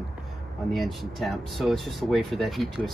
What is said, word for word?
on the engine temp. So it's just a way for that heat to